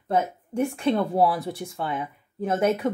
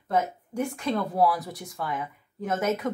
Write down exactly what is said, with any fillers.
But this King of Wands, which is fire, you know, they could